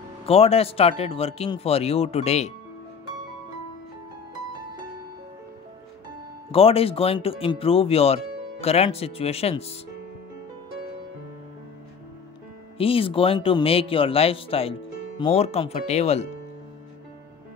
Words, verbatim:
God has started working for you today. God is going to improve your current situations. He is going to make your lifestyle more comfortable.